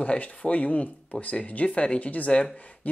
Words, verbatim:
o resto foi um, por ser diferente de zero,